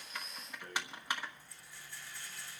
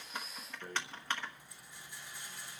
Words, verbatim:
(no speech)